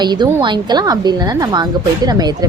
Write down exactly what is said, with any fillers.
இதுவும் வாங்கிக்கலாம். அப்படி இல்லைன்னா நம்ம அங்கே போயிட்டு நம்ம ஏற்றுற